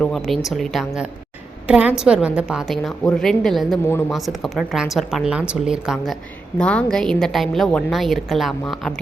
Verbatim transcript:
அப்படின்னு சொல்லிட்டாங்க. ட்ரான்ஸ்ஃபர் வந்து பார்த்திங்கன்னா ஒரு ரெண்டுலேருந்து மூணு மாதத்துக்கு அப்புறம் ட்ரான்ஸ்ஃபர் பண்ணலான்னு சொல்லியிருக்காங்க. நாங்கள் இந்த டைமில் ஒன்றா இருக்கலாமா அப்படி